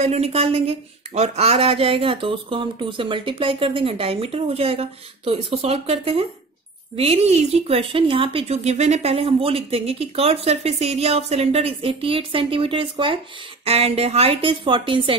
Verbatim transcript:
Value निकाल लेंगे और आर आ जाएगा तो उसको हम टू से मल्टीप्लाई कर देंगे, डायमीटर हो जाएगा। तो इसको सॉल्व करते हैं। Very easy question. यहाँ पे जो गिवन है पहले हम वो लिख देंगे कि curve surface area of cylinder is अठासी centimetre square and height is fourteen centimetre